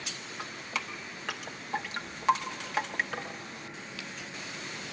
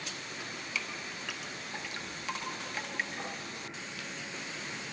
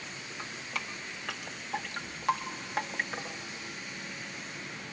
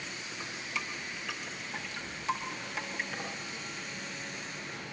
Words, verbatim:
(no speech)